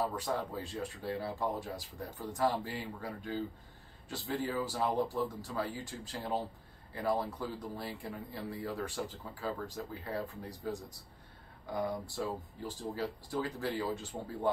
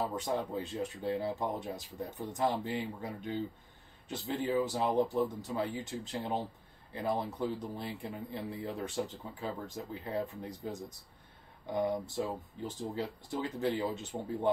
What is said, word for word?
We're sideways yesterday, and I apologize for that. For the time being, we're going to do just videos, and I'll upload them to my YouTube channel, and I'll include the link in, in the other subsequent coverage that we have from these visits. Um, so you'll still get still get the video. It just won't be live.